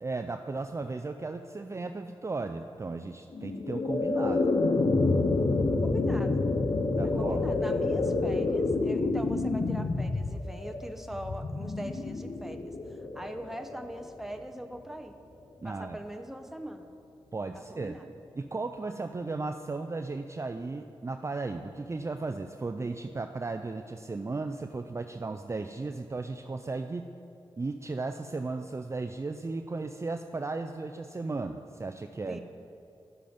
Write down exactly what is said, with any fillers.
É, da próxima vez eu quero que você venha pra Vitória. Então a gente tem que ter um combinado. Combinado. Tá é bom. Combinado. Nas minhas férias, eu, então você vai tirar férias e vem, eu tiro só uns dez dias de férias. Aí o resto das minhas férias eu vou pra aí. Passar ah, pelo menos uma semana. Pode tá ser. Combinado. E qual que vai ser a programação da gente aí na Paraíba? O que, que a gente vai fazer? Se for de ir pra praia durante a semana, você falou que vai tirar uns dez dias, então a gente consegue ir tirar essa semana dos seus dez dias e conhecer as praias durante a semana. Você acha que é? Sim.